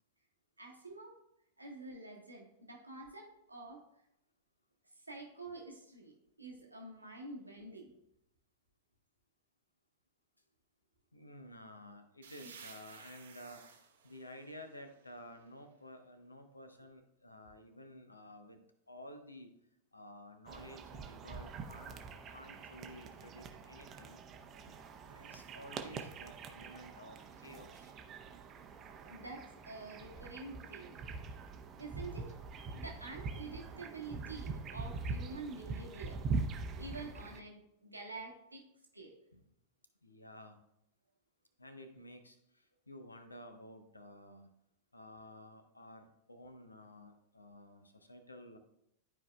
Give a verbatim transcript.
Asimov is the legend. The concept of psychohistory is a mind bending. Mm, uh, it is, uh, and uh, the idea that uh, no per, no person, uh, even uh, with all the uh, knowledge that we have, cannot actually exactly always uh, create something. That's a recurring theme, isn't it? The unpredictability of human behavior, even on a galactic scale. Yeah, and it makes you wonder about uh, uh, our own uh, uh, societal